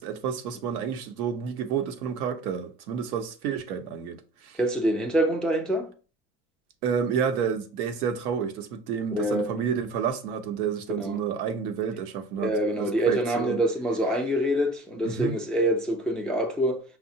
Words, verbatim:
etwas, was man eigentlich so nie gewohnt ist von einem Charakter, zumindest was Fähigkeiten angeht. Kennst du den Hintergrund dahinter? Ähm, ja, der, der ist sehr traurig, das mit dem, dass seine Ja, Familie den verlassen hat und der sich dann so genau. eine eigene Welt erschaffen hat. Ja, genau. Also Die Eltern haben ihm projektiert. das immer so eingeredet und deswegen Mhm. ist er jetzt so König Arthur.